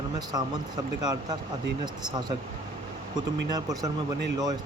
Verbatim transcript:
में सामंत शब्द का अर्थ था अधीनस्थ शासक। कुतुब मीनार परिसर में बने लौ